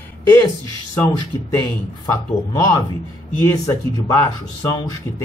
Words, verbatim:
Esses são os que têm fator nove e esses aqui de baixo são os que têm